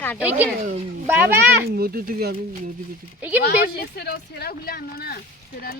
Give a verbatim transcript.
বাবা মধু থেকে আমি নদী থেকে এখানে বেশি সেরা সেরাগুলো আনো না সেরা